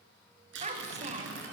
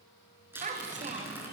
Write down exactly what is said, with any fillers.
Action!